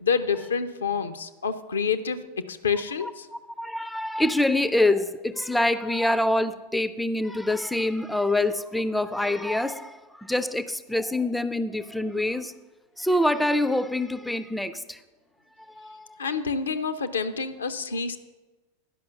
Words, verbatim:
the different forms of creative expressions? It really is. It's like we are all tapping into the same uh, wellspring of ideas, just expressing them in different ways. So, what are you hoping to paint next? I'm thinking of attempting a sea